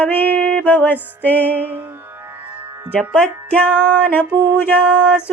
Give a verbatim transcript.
आविर्भवस्ते जपध्यान पूजासु